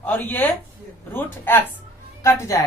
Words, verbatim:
और ये root x cut जाएगा।